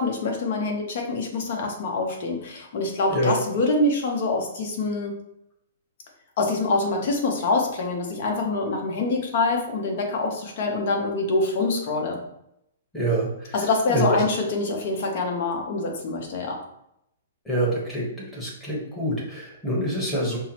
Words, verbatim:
und ich möchte mein Handy checken, ich muss dann erst mal aufstehen. Und ich glaube, Ja. das würde mich schon so aus diesem aus diesem Automatismus rausbringen, dass ich einfach nur nach dem Handy greife, um den Wecker auszustellen und dann irgendwie doof rumscrolle. Ja. Also, das wäre so Ja, ein das Schritt, den ich auf jeden Fall gerne mal umsetzen möchte, ja. Ja, da klingt das klingt gut. Nun ist es ja so